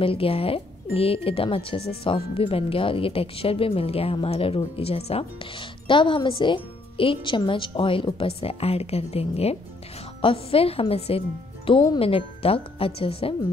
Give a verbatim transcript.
मिल गया है, ये एकदम अच्छे से सॉफ्ट भी बन गया और ये टेक्सचर भी मिल गया है हमारा रोटी जैसा। तब हम इसे एक चम्मच ऑयल ऊपर से ऐड कर देंगे और फिर हम इसे दो मिनट तक अच्छे से